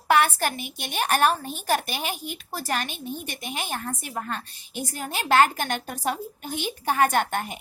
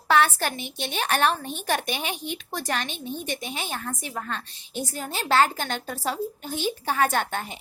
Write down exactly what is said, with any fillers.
पास करने के लिए अलाउ नहीं करते हैं, हीट को जाने नहीं देते हैं यहाँ से वहाँ, इसलिए उन्हें बैड कंडक्टर्स ऑफ हीट कहा जाता है।